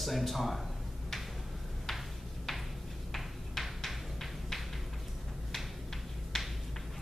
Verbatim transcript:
same time.